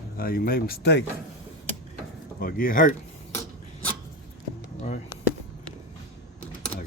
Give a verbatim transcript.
Uh, you made a mistake or get hurt. All right.